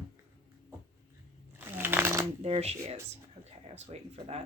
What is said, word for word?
And there she is. Okay, I was waiting for that.